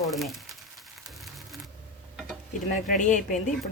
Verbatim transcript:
వేసుకోవడమే. ఇది మనకి రెడీ అయిపోయింది. ఇప్పుడు